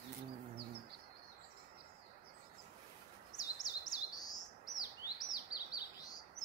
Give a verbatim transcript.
(no speech)